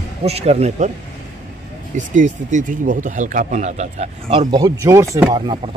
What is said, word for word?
push करने पर इसकी स्थिति थी कि बहुत हल्कापन आता था और बहुत जोर से मारना पड़ता